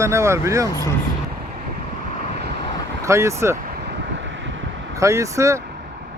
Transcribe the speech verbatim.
Ne var biliyor musunuz? Kayısı. Kayısı